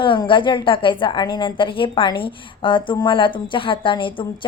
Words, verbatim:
गंगाजल टाकायचा आणि नंतर हे पाणी तुम्हाला तुमच्या हाताने तुमच्या